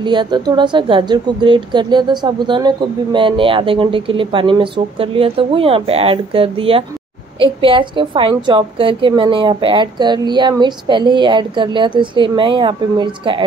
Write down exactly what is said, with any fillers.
लिया था। थोड़ा सा गाजर को ग्रेट कर लिया था। साबुदाने को भी मैंने आधे घंटे के लिए पानी में सोक कर लिया था, वो यहाँ पे ऐड कर दिया। एक प्याज के फाइन चॉप करके मैंने यहाँ पे ऐड कर लिया। मिर्च पहले ही ऐड कर लिया था, इसलिए मैं यहाँ पे मिर्च का